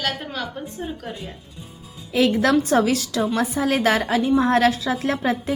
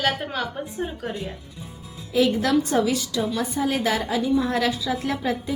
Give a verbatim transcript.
चला तर मग आपण सुरू करूया। एकदम चविष्ट, मसालेदार आणि महाराष्ट्रातल्या प्रत्येक